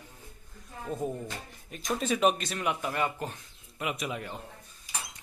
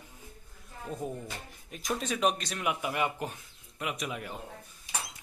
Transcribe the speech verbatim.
ओहो, एक छोटे से डॉगी से मिलाता मैं आपको, पर अब चला गया।